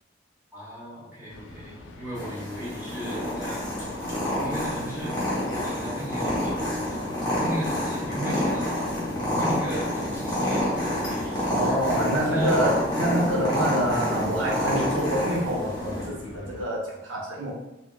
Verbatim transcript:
啊，OK OK，因为我以为你是因为那个城市呃，它那个地方比较大，我那个只是原本想要找一个有什么可以可以哦，那那个那那个的话呢，我还曾经做过，因为我我自己的这个脚踏车，因为我